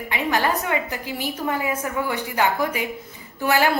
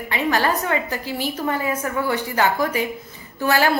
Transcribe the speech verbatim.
आणि मला असं वाटतं की मी तुम्हाला या सर्व गोष्टी दाखवते, तुम्हाला